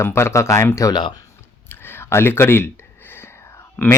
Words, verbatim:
संपर्क कायम ठेवला. अलीकडील मे